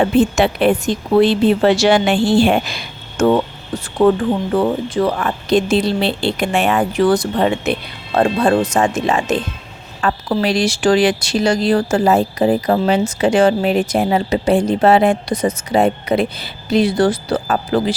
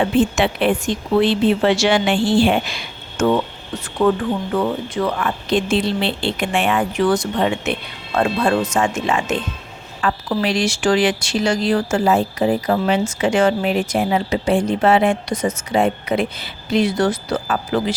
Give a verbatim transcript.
अभी तक ऐसी कोई भी वजह नहीं है तो उसको ढूंढो जो आपके दिल में एक नया जोश भर दे और भरोसा दिला दे। आपको मेरी स्टोरी अच्छी लगी हो तो लाइक करें, कमेंट्स करें और मेरे चैनल पे पहली बार हैं तो सब्सक्राइब करें। प्लीज़ दोस्तों, आप लोग